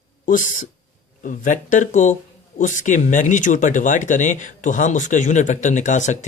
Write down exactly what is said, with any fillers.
उस वेक्टर को उसके मैग्नीट्यूड पर डिवाइड करें तो हम उसका यूनिट वेक्टर निकाल सकते हैं।